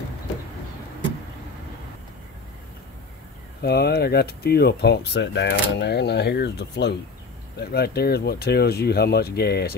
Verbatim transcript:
Alright, I got the fuel pump set down in there. Now here's the float. That right there is what tells you how much gas